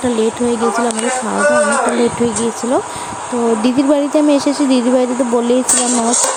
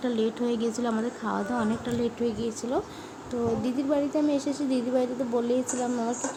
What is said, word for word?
Late হয়ে গিয়েছিলো, আমাদের খাওয়া দাওয়া অনেকটা লেট হয়ে গিয়েছিলো। তো দিদির বাড়িতে আমি এসেছি, দিদির বাড়িতে তো বলেইছিলাম আমার